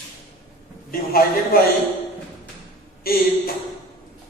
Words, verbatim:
divided by eight